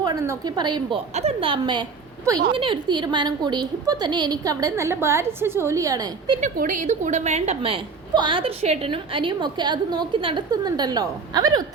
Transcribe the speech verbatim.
പോകണമെന്നൊക്കെ പറയുമ്പോൾ അതെന്താ അമ്മേ ഇപ്പൊ ഇങ്ങനെ ഒരു തീരുമാനം കൂടി? ഇപ്പൊ തന്നെ എനിക്ക് അവിടെ നല്ല ഭാരിച്ച ജോലിയാണ്, ഇതിന്റെ കൂടെ ഇത് കൂടെ വേണ്ടമ്മേ. ഇപ്പൊ ആദർശേട്ടനും അനിയും ഒക്കെ അത് നോക്കി നടത്തുന്നുണ്ടല്ലോ. അവർ